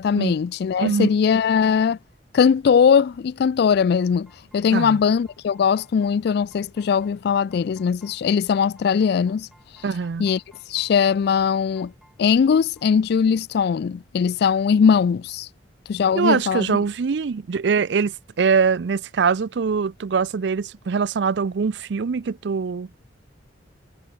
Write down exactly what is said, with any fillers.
Exatamente, né? Hum, Seria cantor e cantora mesmo. Eu tenho uma tá. banda que eu gosto muito, eu não sei se tu já ouviu falar deles, mas eles eles são australianos Aham. e eles se chamam Angus and Julie Stone. Eles são irmãos. Tu já Eu ouviu acho que eu falar já deles? ouvi. de- é, Eles, é, nesse caso, tu, tu gosta deles relacionado a algum filme que tu.